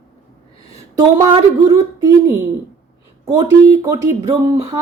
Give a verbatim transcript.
তোমার গুরু তিনি, কোটি কোটি ব্রহ্মা